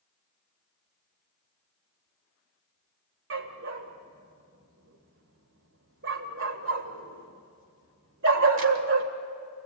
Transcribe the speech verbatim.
(no speech)